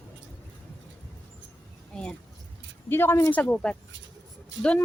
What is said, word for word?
Ayan. Dito kami ng sa gubat. Doon